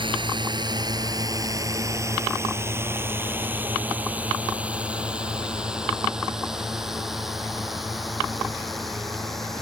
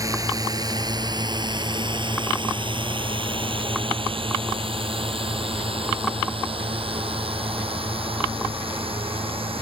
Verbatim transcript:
(no speech)